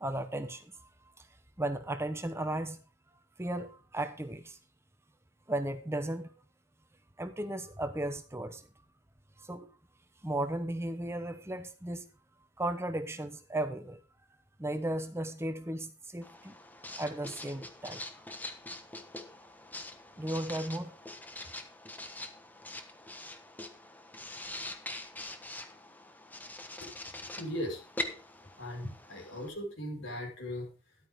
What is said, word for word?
or attentions. When attention arrives, fear activates. When it doesn't, emptiness appears towards it. So, modern behavior reflects these contradictions everywhere. Neither the state feels safety at the same time. Do you want to add more? Yes, and I also think that. Uh,